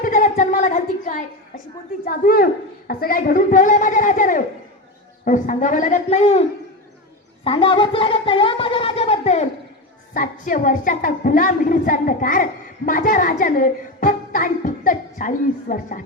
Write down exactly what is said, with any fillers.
त्याला जन्माला घालती काय? अशी कोणती जादू, असं काय घडून ठेवलंय माझ्या राजाने? सांगावं लागत नाही, सांगावंच लागत नाही माझ्या राजाबद्दल. सातशे वर्षाचा गुलामगिरीचा अंधकार माझ्या राजानं फक्त आणि फक्त चाळीस वर्षात